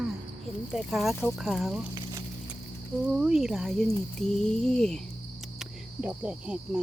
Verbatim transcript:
เห็นแต่ขาขาวๆอุ้ยหลายอยู่นี่ดีดอกแหลกแหกมา